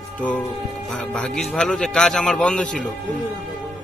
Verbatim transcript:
তো ভাগ্যিস ভালো যে কাজ আমার বন্ধ ছিল।